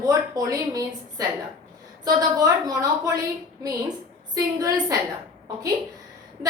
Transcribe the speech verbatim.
word poly means seller. So the word monopoly means single seller. Okay. The